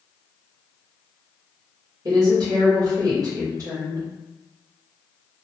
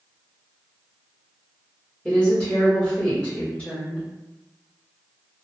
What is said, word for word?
"It is a terrible fate," he returned.